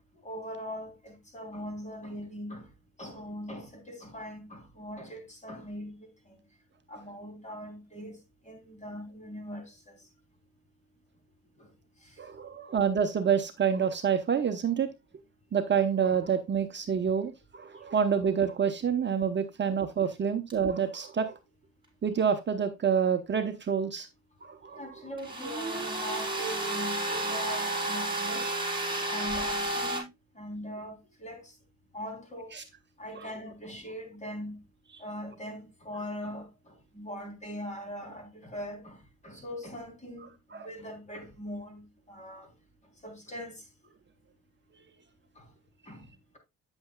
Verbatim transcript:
Overall, it's a was a really so satisfying watch. It's uh, made me think about our place in the universes. Uh, that's the best kind of sci-fi, isn't it? The kind uh, that makes you ponder bigger question. I'm a big fan of uh, films uh, that stuck with you after the uh, credit rolls. Absolutely, I and uh, flex on through. I can appreciate them uh, them for uh, what they are. Uh, I prefer so something with a bit more uh, substance.